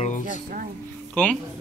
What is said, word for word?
Kom.